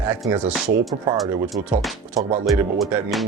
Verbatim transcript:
Acting as a sole proprietor, which we'll talk, talk about later, but what that means